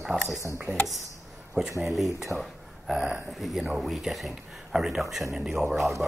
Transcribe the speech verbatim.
process in place which may lead to, uh, you know, we getting a reduction in the overall burden.